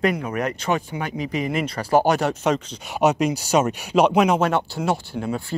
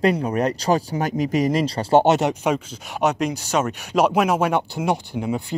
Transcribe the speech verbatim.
bin lorry eight tried to make me be an interest, like I don't focus, I've been sorry. Like when I went up to Nottingham a few